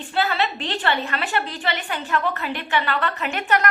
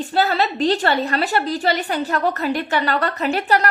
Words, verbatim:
इसमें हमें बीच वाली हमेशा बीच वाली संख्या को खंडित करना होगा। खंडित करना